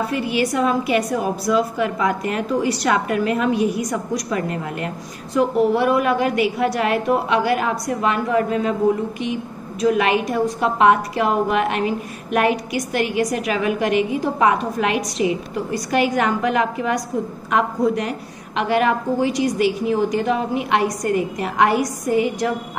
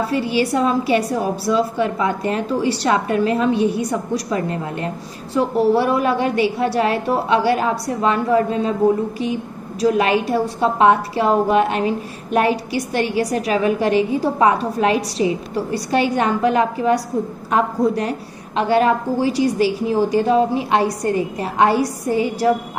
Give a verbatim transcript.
फिर ये सब हम कैसे ऑब्जर्व कर पाते हैं, तो इस चैप्टर में हम यही सब कुछ पढ़ने वाले हैं। सो ओवरऑल अगर देखा जाए तो अगर आपसे वन वर्ड में मैं बोलूँ कि जो लाइट है उसका पाथ क्या होगा, आई मीन लाइट किस तरीके से ट्रेवल करेगी, तो पाथ ऑफ लाइट स्ट्रेट। तो इसका एग्जांपल आपके पास खुद आप खुद हैं। अगर आपको कोई चीज़ देखनी होती है तो आप अपनी आइज से देखते हैं। आइज से जब